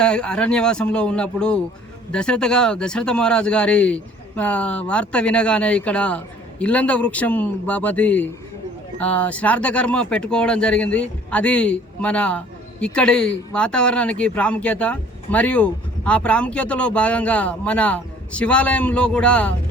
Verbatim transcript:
అరణ్యవాసంలో ఉన్నప్పుడు దశరథగా దశరథ మహారాజు గారి వార్త వినగానే ఇక్కడ ఇల్లంద వృక్షం బాపతి శ్రాద్ధకర్మ పెట్టుకోవడం జరిగింది. అది మన ఇక్కడి వాతావరణానికి ప్రాముఖ్యత, మరియు ఆ ప్రాముఖ్యతలో భాగంగా మన శివాలయంలో కూడా